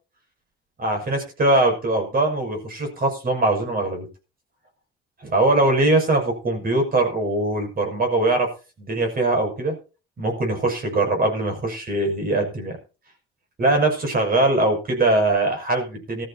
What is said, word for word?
آه في ناس كتير بتبقى قدام وبيخشوا التخصص اللي هم عاوزينه اغلبيتهم. فهو لو ليه مثلا في الكمبيوتر والبرمجة ويعرف الدنيا فيها أو كده، ممكن يخش يجرب قبل ما يخش يقدم يعني. لقى نفسه شغال أو كده حابب الدنيا